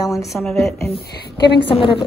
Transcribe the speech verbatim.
selling some of it and giving some of it